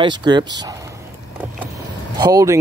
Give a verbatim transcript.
Ice grips holding